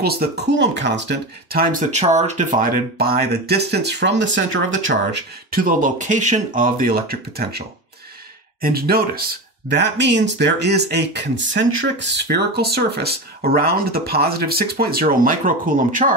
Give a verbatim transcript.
equals the Coulomb constant times the charge divided by the distance from the center of the charge to the location of the electric potential. And notice, that means there is a concentric spherical surface around the positive six point zero microcoulomb charge